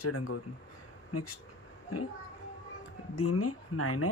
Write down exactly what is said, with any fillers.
చేయడానికి అవుతుంది. నెక్స్ట్ దీన్ని నైన్